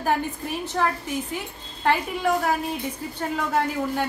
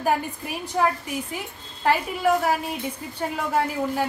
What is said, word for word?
దాన్ని screen shot తీసి టైటిల్లో కానీ డిస్క్రిప్షన్లో కానీ ఉన్న